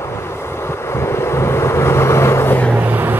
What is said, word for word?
(no speech)